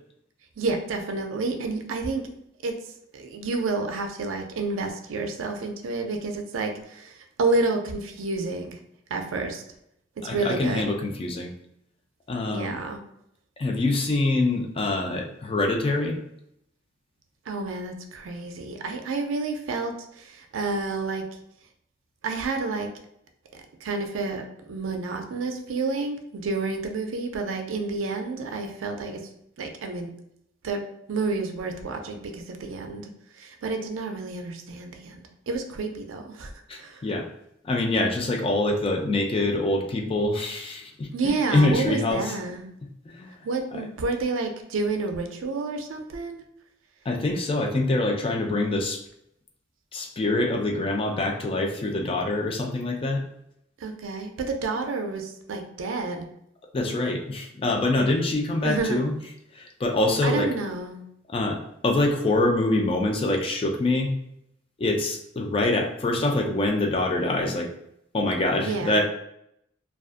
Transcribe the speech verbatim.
Yeah, definitely. And I think it's you will have to like invest yourself into it because it's like a little confusing at first. It's I, really I can good. handle confusing. Um, yeah. Have you seen uh, Hereditary? Oh man, that's crazy. I, I really felt uh, like I had like kind of a monotonous feeling during the movie, but like in the end, I felt like it's like, I mean, the movie is worth watching because of the end, but I did not really understand the end. It was creepy though. Yeah. I mean, yeah, just like all like the naked old people yeah, in a treehouse. What I, were they like doing a ritual or something? I think so. I think they were like trying to bring this spirit of the grandma back to life through the daughter or something like that. Okay, but the daughter was like dead. That's right. Uh, but no, didn't she come back too? But also I like don't know. Uh, of like horror movie moments that like shook me. It's right at first off like when the daughter dies. Like, oh my god, yeah. that